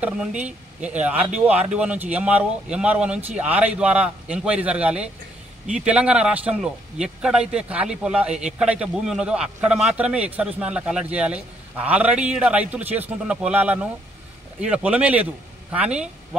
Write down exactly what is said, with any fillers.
Collector నుండి RDO, RDO నుంచి MRO, MRO నుంచి ఆర్ఐ ద్వారా ఎంక్వైరీ జరగాలి. ఈ తెలంగాణ రాష్ట్రంలో ఎక్కడైతే ఖాళీ పొల ఎక్కడైతే భూమి ఉన్నదో అక్కడ మాత్రమే ఎక్స్ సర్వీస్ మ్యాన్లకు అలర్ట్ చేయాలి. ఆల్రెడీ ఈడ రైతులు చేసుకుంటున్న పొలాలను ఈడ పొలమే లేదు కానీ